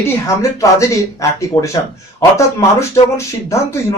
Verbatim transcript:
এটি হ্যামলেট ট্র্যাজেডির একটি কোটেশন। অর্থাৎ মানুষ যখন সিদ্ধান্তহীন